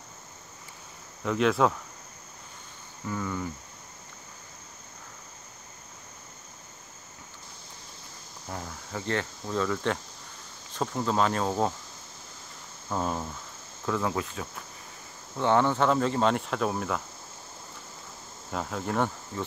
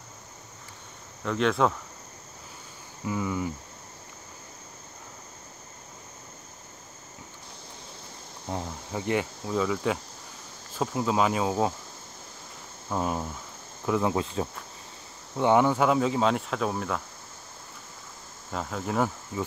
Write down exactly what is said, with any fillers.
여기에서 음, 아, 여기에 우리 어릴 때 소풍도 많이 오고 어, 그러던 곳이죠. 아는 사람 여기 많이 찾아옵니다. 자, 여기는 요